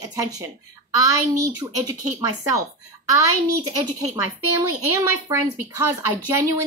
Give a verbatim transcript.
attention. I need to educate myself. I need to educate my family and my friends because I genuinely